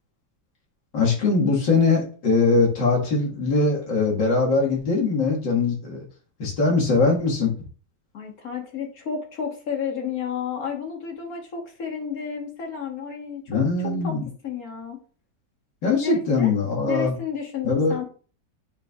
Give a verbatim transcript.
Aşkım bu sene e, tatilde e, beraber gidelim mi? Canın e, ister mi, sever misin? Ay tatili çok çok severim ya. Ay bunu duyduğuma çok sevindim. Selami, ay çok çok Ha, tatlısın ya. gerçekten mi? Neresi? Aa, Neresini düşündün ya ben, sen?